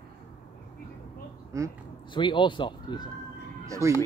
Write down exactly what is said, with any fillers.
Mm? Sweet or soft? You say? Sweet. Sweet.